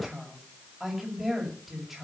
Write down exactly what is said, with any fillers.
Charles. I can bear it, dear Charles.